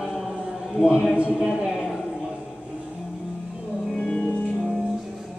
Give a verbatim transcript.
We are together.